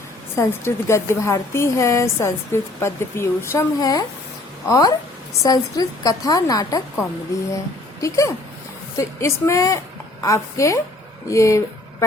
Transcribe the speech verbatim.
संस्कृत गद्य भारती है, संस्कृत पद्य पीयूषम है और संस्कृत कथा नाटक कौमुदी है। ठीक है, तो इसमें आपके ये